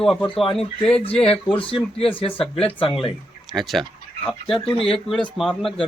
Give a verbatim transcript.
वापरतो आणि ते जे हे कोर्सियम टी एस हे सगळ्यात चांगलं आहे. अच्छा. हप्त्यातून एक वेळेस मारणं